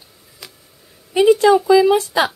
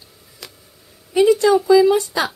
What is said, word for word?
メリちゃんを超えました。